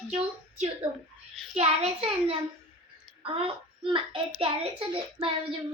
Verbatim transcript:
क्यों क्यों तुम ત્યારે છે ને ત્યારે છે ને